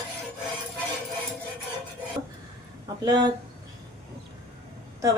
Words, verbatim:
आपला